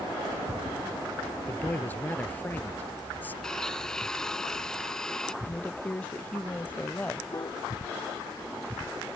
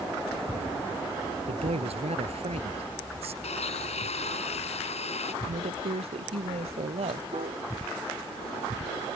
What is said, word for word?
The boy was rather frightened. And it appears that he ran for life.